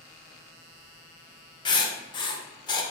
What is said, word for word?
(no speech)